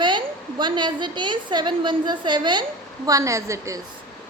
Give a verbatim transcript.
one as it is, seven ones are seven, one as it is.